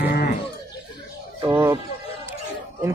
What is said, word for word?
तो